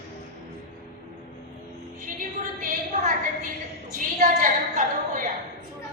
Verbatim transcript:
ਸ਼੍ਰੀ ਗੁਰੂ ਤੇਗ ਬਹਾਦਰ ਜੀ ਦਾ ਜਨਮ ਕਦੋਂ ਹੋਇਆ?